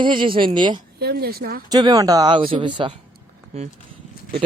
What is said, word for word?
చేసింది చూపించమంటావా? ఆగు చూపిస్తా.